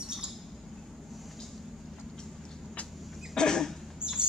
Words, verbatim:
(no speech)